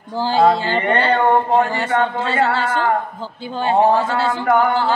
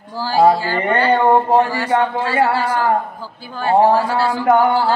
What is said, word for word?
মই ইয়াৰ পৰা ভক্তি ভাৱে